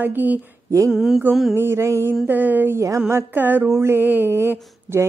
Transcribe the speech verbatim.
ஆகி எங்கும் நிறைந்த எமக்கருளே. ஜெய